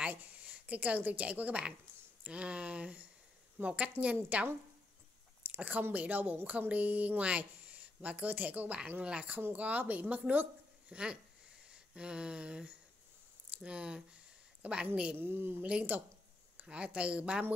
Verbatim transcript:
cái cơn tiêu chảy của các bạn à, một cách nhanh chóng, không bị đau bụng, không đi ngoài, và cơ thể của bạn là không có bị mất nước. À, à, à, các bạn niệm liên tục à, từ ba mươi